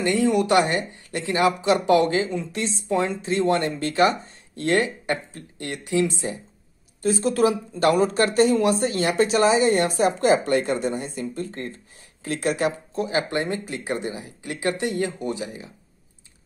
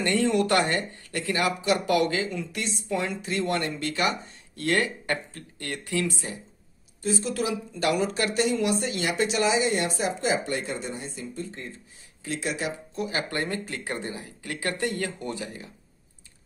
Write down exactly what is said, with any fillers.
नहीं होता है, लेकिन आप कर पाओगे उनतीस पॉइंट तीन एक एम बी का ये, ये थीम्स है। तो इसको तुरंत डाउनलोड करते ही वहां से यहाँ पे चला आएगा, यहाँ से आपको अप्लाई कर देना है। सिंपल क्लिक करके आपको अप्लाई में क्लिक कर देना है। क्लिक करते ही ये हो जाएगा।